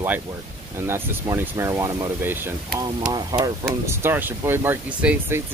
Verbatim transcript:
light work. And that's this morning's marijuana motivation. On my heart from the start, your boy Marky Saint Saint.